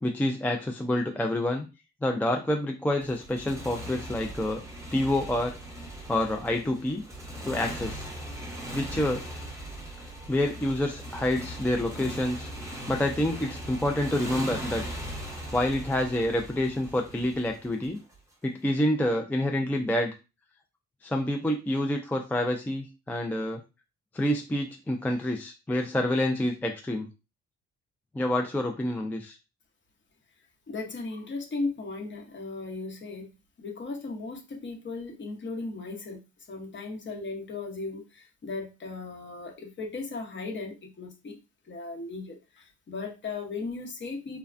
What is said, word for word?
which is accessible to everyone. The dark web requires a special softwares like uh, T O R or I two P to access, which uh, where users hides their locations. But I think it's important to remember that while it has a reputation for illegal activity, it isn't uh, inherently bad. Some people use it for privacy and uh, free speech in countries where surveillance is extreme. Yeah, what's your opinion on this? That's an interesting point uh, you say, because the most people, including myself, sometimes are led to assume that uh, if it is a hidden, it must be uh, legal. But uh, when you say people